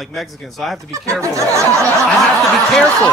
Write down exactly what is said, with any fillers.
like Mexicans, so I have to be careful. I have to be careful.